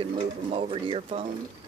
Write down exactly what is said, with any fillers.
and move them over to your phone.